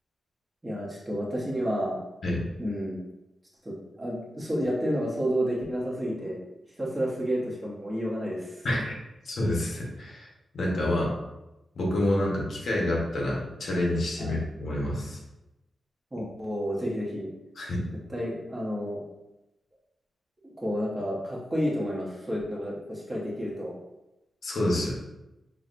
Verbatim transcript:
いや、ちょっと私には、ええ。うん、ちょっと、あ、そうやってるのが想像できなさすぎて、ひたすらすげえとしかもう言いようがないです。そうですね。なんかまあ、僕もなんか機会があったらチャレンジしてはい。みようと思います。おお、ぜひぜひ、はい。絶対、あの、こう、なんか、かっこいいと思います。そういうのがこうしっかりできると。そうですよ。